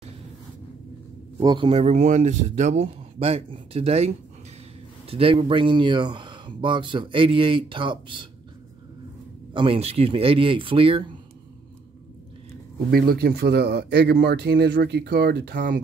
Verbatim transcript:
Welcome everyone, this is Double back today. Today we're bringing you a box of eighty-eight Topps, I mean excuse me, eighty-eight Fleer. We'll be looking for the uh, Edgar Martinez rookie card, the Tom